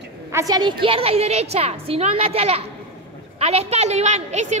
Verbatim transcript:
Hacia la izquierda y derecha. Si no, andate a la, a la espalda, Iván. Ese